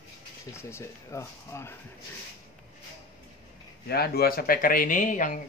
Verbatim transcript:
Ya, dua speaker ini yang